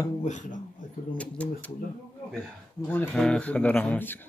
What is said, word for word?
ومخلع هكذا نخدم يخولا الله يرحمك.